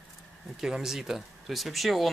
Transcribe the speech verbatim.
керамзита. То есть вообще он